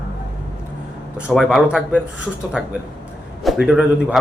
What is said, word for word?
তো সবাই ভালো থাকবেন, সুস্থ থাকবেন। ভিডিওটা যদি ভালো